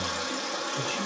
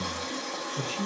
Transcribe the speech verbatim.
But you